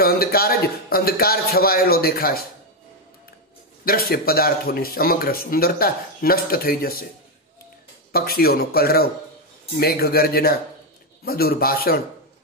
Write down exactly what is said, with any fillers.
અંધકાર જ અંધકાર છવાયેલો દેખાશે. દ્રશ્ય પદાર્થોની સમગ્ર સુંદરતા નષ્ટ થઈ જશે. પક્ષીઓનો કલરવ, મેઘ ગર્જના, મધુર ભાષણ,